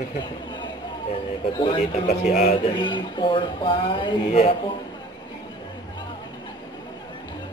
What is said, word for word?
Yan, ipagkulitan pa si Ada. three, four, five. Yeah.